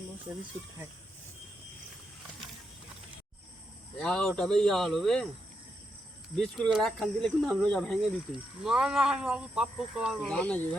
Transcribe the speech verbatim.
বসে বিস্কুট খাই এগারোটা বেজে গেল বে বিস্কুট গুলো একখান দিলে কিন্তু আমি রোজা ভেঙে দিতে না না আমি পাপ করতে পারবো না।